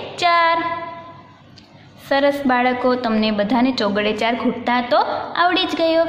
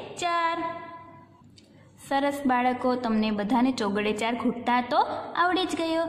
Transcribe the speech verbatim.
ચાર। સરસ બાળકો, તમને બધાને ચોગડે ચાર ખૂટતા તો આવડી જ ગયો।